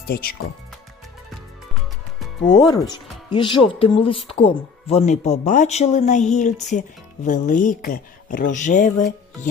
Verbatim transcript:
листячко. Поруч із жовтим листком вони побачили на гілці велике рожеве